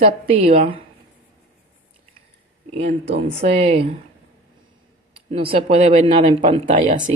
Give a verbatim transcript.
se activa y entonces no se puede ver nada en pantalla, así